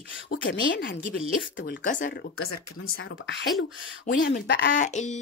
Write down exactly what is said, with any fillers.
وكمان هنجيب اللفت والجزر، والجزر كمان سعره بقى حلو، ونعمل بقى